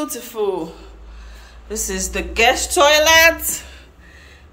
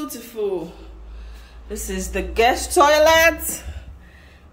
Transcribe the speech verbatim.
Beautiful. This is the guest toilet.